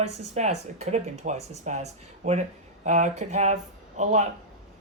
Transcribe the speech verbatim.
twice as fast. It could have been twice as fast. When it uh, could have a lot